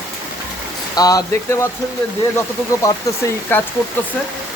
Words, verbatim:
আর দেখতে পাচ্ছেন যে যে যতটুকু পারতেছে এই কাজ করতেছে।